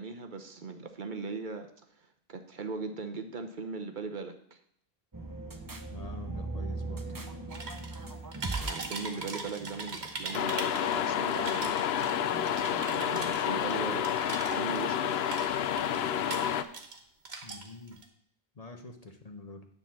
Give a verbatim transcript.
عليها، بس من الافلام اللي هي كانت حلوه جدا جدا فيلم اللي بالي بالك. اه ده كويس برضه. فيلم اللي بالي بالك ده من الافلام مهم. لا شفت الفيلم ده.